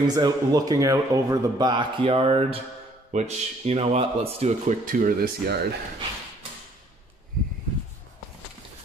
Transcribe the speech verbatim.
Out looking out over the backyard, which, you know what, let's do a quick tour of this yard.